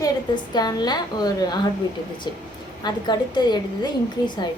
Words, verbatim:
எடுத்த ஸ்கேனில் ஒரு heart beat இருந்துச்சு, அதுக்கு அடுத்து எடுத்தது இன்க்ரீஸ் ஆகிடுச்சு.